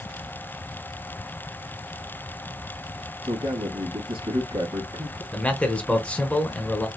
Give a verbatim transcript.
So again, let me get this to his driver. The method is both simple and reliable.